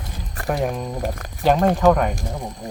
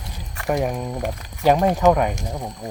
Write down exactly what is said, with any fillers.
ก็ยังแบบยังไม่เท่าไหร่นะครับผม